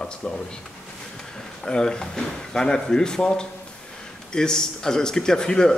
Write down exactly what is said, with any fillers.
glaube ich. Äh, Reinhard Wilford ist, also es gibt ja viele